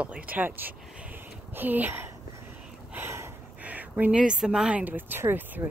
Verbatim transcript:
holy touch. He renews the mind with truth through